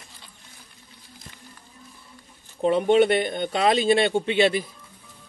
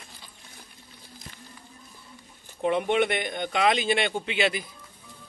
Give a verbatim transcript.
കുളമ്പുകൾ കാലിങ്ങനെ കുപ്പിക്കകത്തി